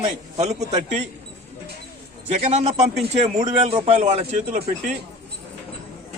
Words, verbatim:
తలుపు తట్టి జగనన్న పంపించే మూడు వేల రూపాయలు వాళ్ళ చేతిలో పెట్టి